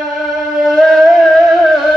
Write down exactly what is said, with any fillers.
(no speech)